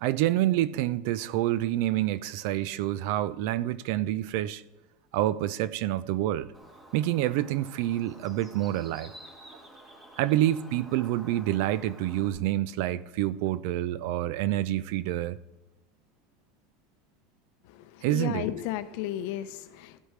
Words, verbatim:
I genuinely think this whole renaming exercise shows how language can refresh our perception of the world, making everything feel a bit more alive. I believe people would be delighted to use names like View Portal or Energy Feeder, isn't Yeah, it? exactly. Yes.